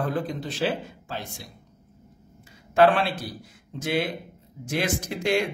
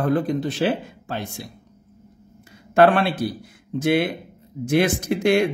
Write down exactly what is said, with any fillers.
হলো কিন্তু সে পাইছে। তার মানে কি যে যে স্ট্রিতে